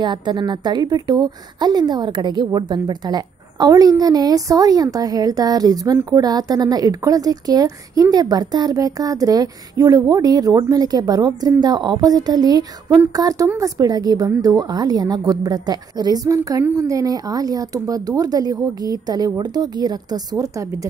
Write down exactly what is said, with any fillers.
ಆತನನ್ನ ತಳ್ಳಿಬಿಟ್ಟು ಅಲ್ಲಿಂದ ಹೊರಗಡೆಗೆ ಓಡ್ ಬಂದ್ಬಿಡ್ತಾಳೆ. ಅವಳಿಂದನೇ ಸಾರಿ ಅಂತ ಹೇಳ್ತಾ ರಿಜ್ವಾನ್ ಕೂಡ ತನ್ನನ್ನು ಇಟ್ಕೊಳ್ಳೋದಕ್ಕೆ ಹಿಂದೆ ಬರ್ತಾ ಇರಬೇಕಾದ್ರೆ ಇವಳು ಓಡಿ ರೋಡ್ ಮೇಲಕ್ಕೆ ಬರೋದ್ರಿಂದ ಆಪೋಸಿಟ್ ಅಲ್ಲಿ ಒಂದು ಕಾರ್ ತುಂಬಾ ಸ್ಪೀಡ್ ಆಗಿ ಬಂದು ಆಲಿಯಾನ ಗೊದ್ಬಿಡತ್ತೆ. ರಿಜ್ವಾನ್ ಕಣ್ ಮುಂದೆನೆ ಆಲಿಯಾ ತುಂಬಾ ದೂರದಲ್ಲಿ ಹೋಗಿ ತಲೆ ಒಡೆದೋಗಿ ರಕ್ತ ಸೋರ್ತಾ ಬಿದ್ದಿರ್ತಾಳೆ.